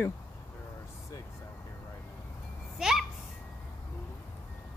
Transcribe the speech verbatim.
There are six out here right now. Six?